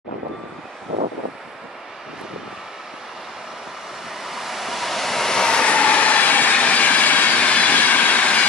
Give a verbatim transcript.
(no speech)